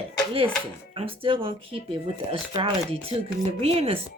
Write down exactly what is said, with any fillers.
listen, I'm still going to keep it with the astrology too, because being an